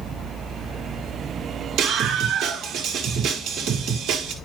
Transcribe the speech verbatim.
(no speech)